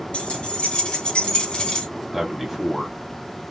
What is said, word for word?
seventy-four